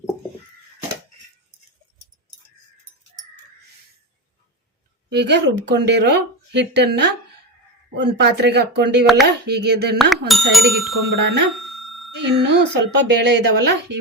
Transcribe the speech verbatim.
ಈಗ ರುಬ್ಕೊಂಡಿರೋ ಹಿಟ್ಟನ್ನು ಒಂದು ಪಾತ್ರೆಗೆ ಹಾಕ್ಕೊಂಡಿವಲ್ಲ, ಈಗ ಇದನ್ನು ಒಂದು ಸೈಡಿಗೆ ಇಟ್ಕೊಂಡ್ಬಿಡೋಣ. ಇನ್ನೂ ಸ್ವಲ್ಪ ಬೇಳೆ ಇದಾವಲ್ಲ,